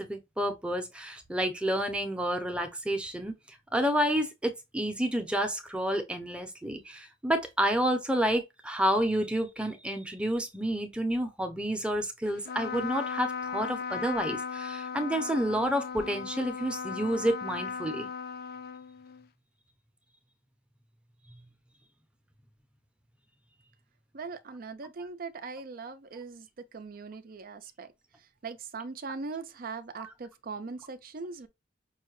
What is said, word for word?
specific purpose like learning or relaxation. Otherwise, it's easy to just scroll endlessly. But I also like how YouTube can introduce me to new hobbies or skills I would not have thought of otherwise. And there's a lot of potential if you s- use it mindfully. Well, another thing that I love is the community aspect. Like some channels have active comment sections